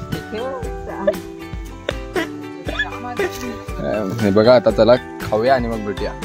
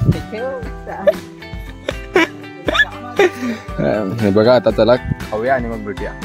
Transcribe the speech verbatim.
बघा आता चला खाऊया आणि मग भेटूया.